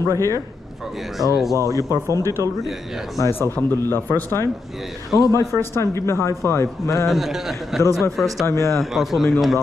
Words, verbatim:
Umrah here? Yes. Oh wow, you performed it already? Yeah, yes. Nice, alhamdulillah. First time? Yeah, yeah. Oh, my first time, give me a high five. Man, that was my first time, yeah, performing Umrah.